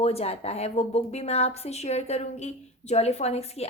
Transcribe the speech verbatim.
हो जाता है। वो बुक भी मैं आपसे शेयर करूँगी, जॉली फोनिक्स की